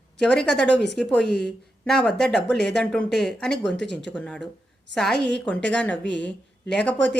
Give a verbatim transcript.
చివరికతడు విసిగిపోయి నా వద్ద డబ్బు లేదంటుంటే అని గొంతు చించుకున్నాడు. సాయి కొంటెగా నవ్వి, లేకపోతే